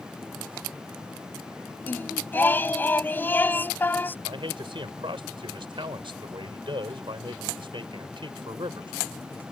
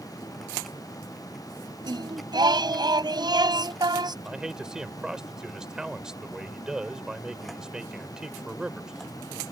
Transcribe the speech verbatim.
I hate to see him prostitute his talents the way he does by making this make antique for Rivers.